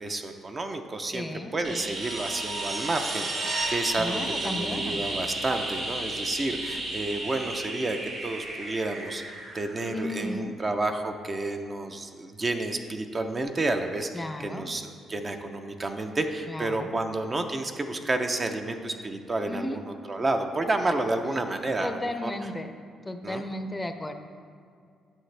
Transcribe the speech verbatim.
peso económico, siempre Sí. puedes seguirlo haciendo al margen, que es algo que Claro, también también. ayuda bastante, ¿no? Es decir, eh, bueno sería que todos pudiéramos tener, eh, un Ujú. trabajo que nos llene espiritualmente, a la vez que Claro. nos llena económicamente, pero Claro. cuando no, tienes que buscar ese alimento espiritual en algún Ujú. otro lado, por llamarlo de alguna manera, a lo mejor, Totalmente, ¿no? totalmente de acuerdo.